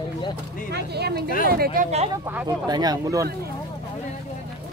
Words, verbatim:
Hai chị em mình đứng đây để cho cái nó quả cái. Đánh à, muốn luôn.